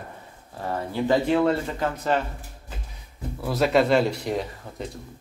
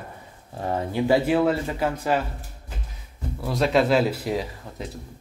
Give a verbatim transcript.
не доделали до конца. Ну, заказали все вот эти